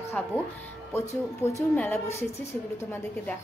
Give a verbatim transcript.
খাবো। প্রচুর প্রচুর মেলা বসেছে, সেগুলো তোমাদেরকে দেখ